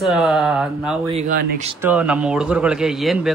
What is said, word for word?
ನಾವು ಈಗ ನೆಕ್ಸ್ಟ್ ನಮ್ಮ ಹುಡುಗರುಗಳಿಗೆ ಏನ್ ಬೇಕು